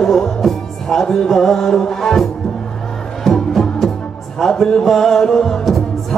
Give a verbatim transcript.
잡을 바로 잡을 바로